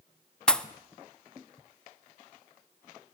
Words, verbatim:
(no speech)